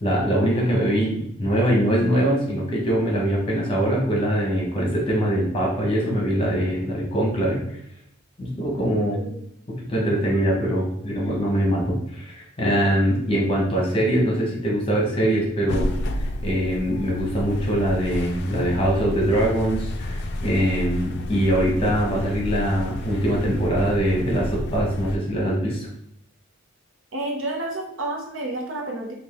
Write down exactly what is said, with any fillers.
La, la única que me vi nueva y no es nueva, sino que yo me la vi apenas ahora, fue la de, con este tema del Papa y eso, me vi la de, la de Cónclave. Estuvo como un poquito entretenida, pero digamos no me mató. Em, y en cuanto a series, no sé si te gusta ver series, pero em, me gusta mucho la de, la de House of the Dragons. em, y ahorita va a salir la última temporada de, de Last of Us, no sé si las has visto. Eh, yo de Last of Us me vi hasta la penúltima,